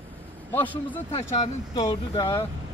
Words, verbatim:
Maşınımızın təkərinin dördü də